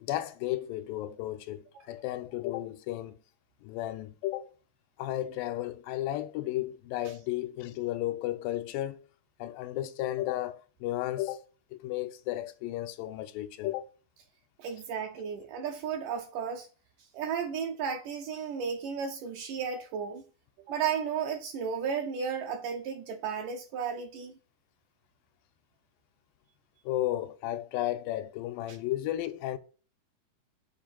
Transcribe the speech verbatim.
That's a great way to approach it. I tend to do the same when I travel. I like to deep, dive deep into the local culture and understand the nuance. It makes the experience so much richer. Exactly. And the food, of course. I have been practicing making a sushi at home, but I know it's nowhere near authentic Japanese quality. Oh, I've tried that too. Mine usually end